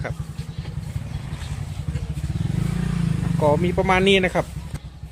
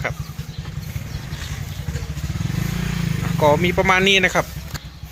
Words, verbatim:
ครับก็มีประมาณนี้นะครับ